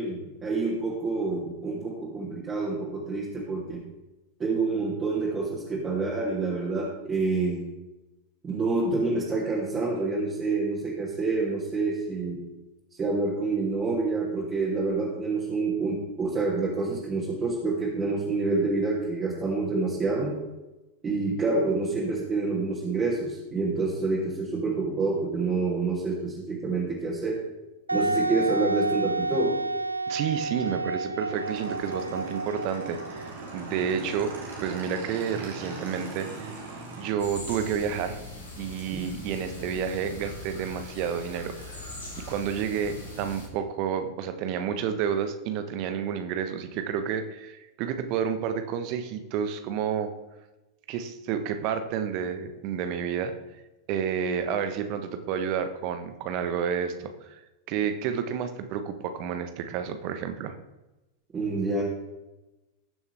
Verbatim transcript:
ahí un poco, un poco complicado, un poco triste porque tengo un montón de cosas que pagar y la verdad eh, no, no me está alcanzando, ya no sé, no sé qué hacer, no sé si, si hablar con mi novia, porque la verdad tenemos un, un, o sea, la cosa es que nosotros creo que tenemos un nivel de vida que gastamos demasiado y claro, pues no siempre se tienen los mismos ingresos y entonces ahorita estoy súper preocupado porque no, no sé específicamente qué hacer. No sé si quieres hablar de esto un ratito. Sí, sí, me parece perfecto y siento que es bastante importante. De hecho, pues mira que recientemente yo tuve que viajar y, y en este viaje gasté demasiado dinero. Y cuando llegué tampoco, o sea, tenía muchas deudas y no tenía ningún ingreso. Así que creo que, creo que te puedo dar un par de consejitos como que, se- que parten de, de mi vida. Eh, a ver si de pronto te puedo ayudar con, con algo de esto. ¿Qué, qué es lo que más te preocupa como en este caso, por ejemplo? Mm, ya.